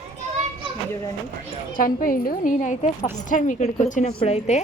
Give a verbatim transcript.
చూడండి చనిపోయిండు. నేనైతే ఫస్ట్ టైం ఇక్కడికి వచ్చినప్పుడు అయితే